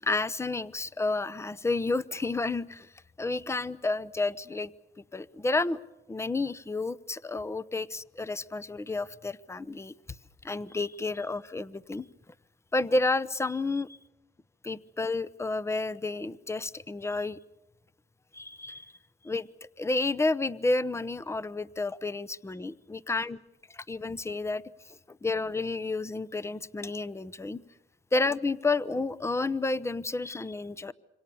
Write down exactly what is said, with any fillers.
as an ex uh, as a youth even we can't uh, judge like people. There are many youths uh, who takes responsibility of their family and take care of everything, but there are some people uh, where they just enjoy with they either with their money or with the parents money. We can't even say that they're only using parents money and enjoying. There are people who earn by themselves and enjoy.